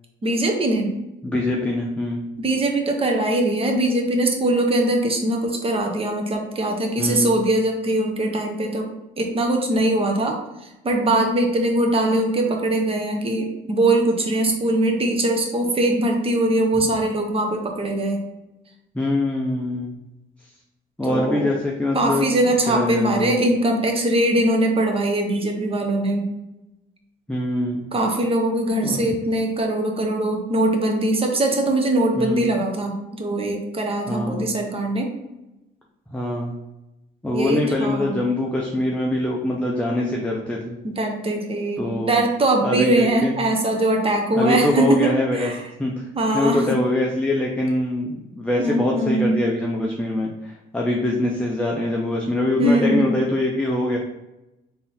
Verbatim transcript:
BJP ने? BJP ने। हम्म। BJP तो करवा ही नहीं है। बीजेपी ने स्कूलों के अंदर कुछ ना कुछ करा दिया। मतलब क्या था कि हम्म। सिसोदिया जब थी उनके टाइम पे तो इतना कुछ नहीं हुआ था। बट बाद में इतने घोटाले उनके पकड़े गए हैं कि बोल कुछ रहे हैं। स्कूल में टीचर्स को फेक भर्ती हो रही है, वो सारे लोग वहां पे पकड़े गए। हम्म। तो और भी जैसे कि काफी मतलब जगह क्या छापे नाम मारे, है। इनकम टैक्स रेड इन्होंने पड़वाई है बीजेपी वालों ने। हम्म। काफी लोगों के घर से और- इतने करोड़ों करोड़ों। नोटबंदी, सबसे अच्छा तो मुझे नोटबंदी हम्म। लगा था, जो एक कराया था मोदी हाँ। सरकार ने। हाँ। और वो ये नहीं पहले था। मतलब जम्मू कश्मीर में भी लोग मतलब जाने से डरते थे। डरते थे। तो डर तो अब भी अभी रहे लेकिन हैं, ऐसा जो अटैक हुआ अभी तो है। हो गया है वैसे नहीं, वो हाँ। तो अटैक हो गया इसलिए, लेकिन वैसे बहुत सही कर दिया हम्म। अभी जम्मू कश्मीर में। अभी बिजनेसेस जा रहे हैं जम्मू कश्मीर, अभी उतना अटैक नहीं होता है, हम्म। तो एक ही हो गया।